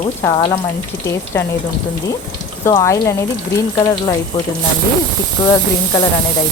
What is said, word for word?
చాలా మంచి టేస్ట్ అనేది ఉంటుంది. సో ఆయిల్ అనేది గ్రీన్ కలర్లో అయిపోతుందండి, థిక్గా గ్రీన్ కలర్ అనేది